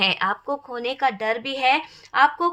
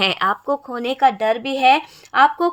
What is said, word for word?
है, आपको खोने का डर भी है, आपको